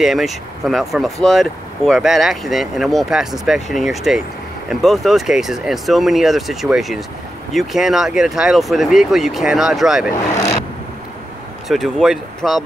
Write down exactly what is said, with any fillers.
damage from a, from a flood or a bad accident, and it won't pass inspection in your state. In both those cases and so many other situations, you cannot get a title for the vehicle, you cannot drive it. So to avoid problems